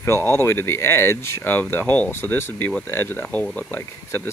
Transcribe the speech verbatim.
fill all the way to the edge of the hole. So this would be what the edge of that hole would look like, except this